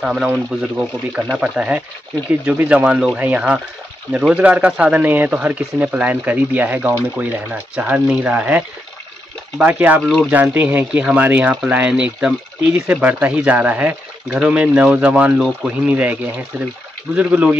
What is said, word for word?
सामना उन बुज़ुर्गों को भी करना पड़ता है, क्योंकि जो भी जवान लोग हैं यहाँ रोज़गार का साधन नहीं है तो हर किसी ने पलायन कर ही दिया है, गांव में कोई रहना चाह नहीं रहा है। बाकी आप लोग जानते हैं कि हमारे यहाँ पलायन एकदम तेज़ी से बढ़ता ही जा रहा है। घरों में नौजवान लोग कोई नहीं रह गए हैं, सिर्फ बुज़ुर्ग लोग